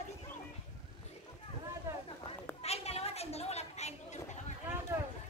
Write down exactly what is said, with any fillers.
Anh dalawa, tayong dalawa, wala pa tayong dalawa.